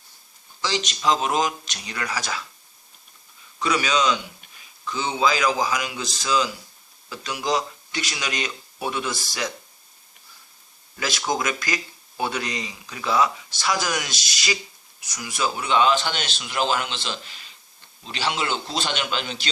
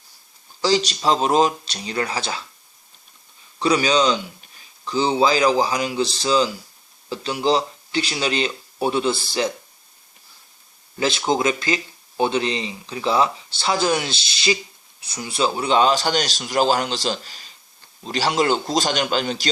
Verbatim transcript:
집합으로 정의를 하자. 그러면 그 y라고 하는 것은 어떤 거? 딕셔너리 오더드 셋, 레시코그래픽 오더링, 그러니까 사전식 순서. 우리가 사전식 순서라고 하는 것은 우리 한글로 국어사전을 빠지면 기억